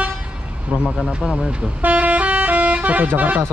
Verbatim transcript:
Rumah makan apa namanya tuh? Soto Jakarta.